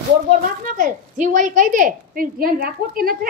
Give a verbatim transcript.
ગોળ ગોળ વાત ન કર જીવ હોય કહી દે ધ્યાન રાખો કે નથી